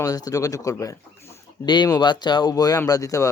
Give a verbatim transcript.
আমাদের সাথে যোগাযোগ করবে। ডিম ও বাচ্চা উভয় আমরা দিতে পারবো।